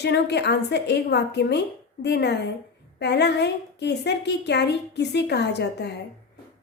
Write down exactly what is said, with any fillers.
क्वेश्चनों के आंसर एक वाक्य में देना है। पहला है केसर की क्यारी किसे कहा जाता है।